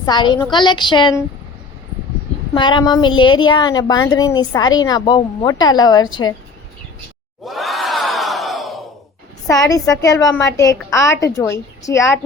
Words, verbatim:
સાડીનું collection. મારા mummy લેરિયા અને બાંધણીની સાડીના બહુ મોટા લવર છે. સાડી સકેલવા માટે એક આર્ટ જોઈ, જે આર્ટ